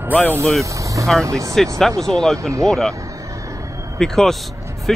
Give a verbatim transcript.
rail loop currently sits, that was all open water because